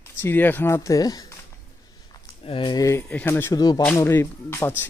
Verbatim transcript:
চিড়িয়াখানাতে এখানে শুধু বানরই পাচ্ছি।